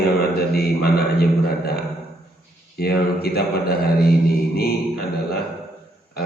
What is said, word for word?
yang ada di mana aja berada. Yang kita pada hari ini ini adalah